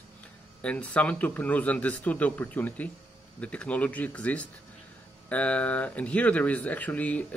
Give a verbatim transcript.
And some entrepreneurs understood the opportunity. The technology exists. Uh, and here there is actually